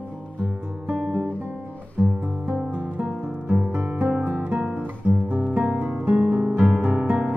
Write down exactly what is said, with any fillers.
(no speech)